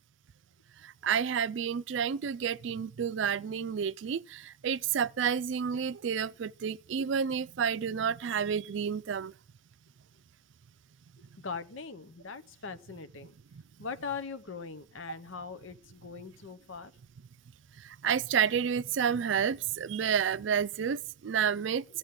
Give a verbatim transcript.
I have been trying to get into gardening lately. It's surprisingly therapeutic, even if I do not have a green thumb. Gardening, that's fascinating. What are you growing and how it's going so far? I started with some herbs, ba- basils, namates,